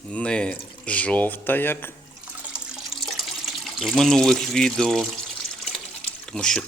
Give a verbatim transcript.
не жовта, як в минулих відео, тому що